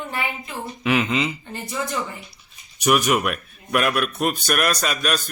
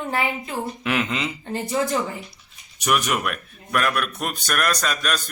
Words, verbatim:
Nine two અને જોજોભાઈ જોજોભાઈ બરાબર. ખૂબ સરસ. આ દસ